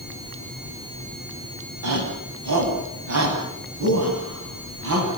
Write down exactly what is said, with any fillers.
Huh?